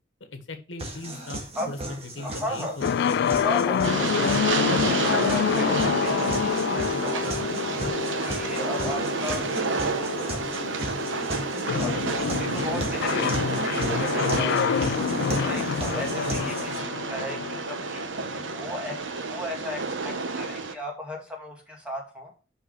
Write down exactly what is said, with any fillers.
तो exactly please आप थोड़ा-सा डिटेल बताइए तो अभी तो बहुत जनरेशन हो गई है बट तो एक समय से भी ये चीज़ होता है कि मतलब कि वो एक्स वो ऐसा एक्सपेक्ट करे कि आप हर समय उसके साथ हों